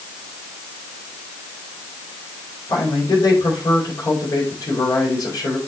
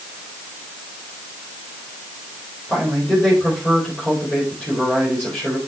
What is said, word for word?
Finally, did they prefer to cultivate the two varieties of sugar